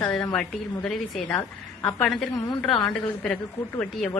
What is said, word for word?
சதவீதம் வட்டியில் முதலீடு செய்தால் அப்பணத்திற்கு மூன்று ஆண்டுகளுக்கு பிறகு கூட்டு வட்டி எவ்வளவு